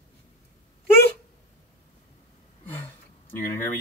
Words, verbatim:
You're gonna hear me